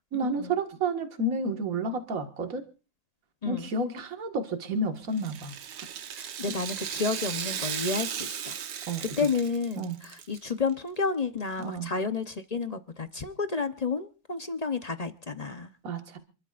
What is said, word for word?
나는 음. 설악산을 분명히 우리 올라갔다 왔거든? 뭐 응. 기억이 하나도 없어. 재미없었나 봐. 근데 나는 그 기억이 없는 걸 이해할 수 있어. 어 그래. 그때는 어. 이 주변 풍경이나 막 어. 자연을 즐기는 것보다 친구들한테 온통 신경이 다 가 있잖아. 맞아.